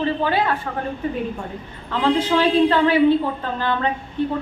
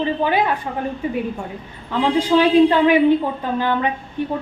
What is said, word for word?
করে পড়ে আর সকালে উঠতে দেরি করে। আমাদের সময় কিন্তু আমরা এমনি করতাম না, আমরা কি